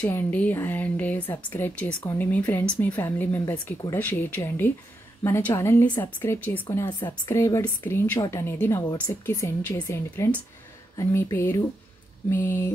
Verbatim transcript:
చేయండి and subscribe చేసుకోండి. మీ friends మీ family మెంబర్స్కి కూడా షేర్ చేయండి. మన ఛానల్ని సబ్స్క్రైబ్ చేసుకొని ఆ సబ్స్క్రైబర్డ్ స్క్రీన్ షాట్ అనేది నా వాట్సాప్కి సెండ్ చేసేయండి ఫ్రెండ్స్. అండ్ మీ పేరు, మీ